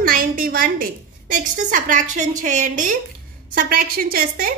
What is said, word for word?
ninety-one day. Next subtraction చేయండి. Subtraction చేస్తే